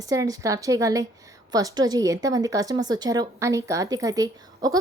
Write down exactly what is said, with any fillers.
restaurant start చేయగానే first రోజు ఎంతమంది కస్టమర్స్ వచ్చారో అని కార్తీక్ అయితే ఒక